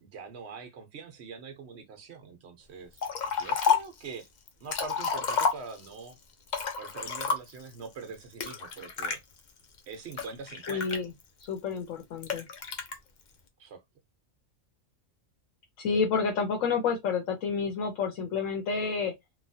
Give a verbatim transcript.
ya no hay confianza y ya no hay comunicación. Entonces, yo creo que una parte importante para no para estar en una relación es no perderse a sí mismo, porque es cincuenta cincuenta. Sí, súper importante. Exacto. Sí, porque tampoco no puedes perderte a ti mismo por simplemente